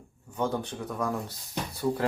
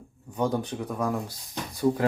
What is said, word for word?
wodą przygotowaną z cukrem.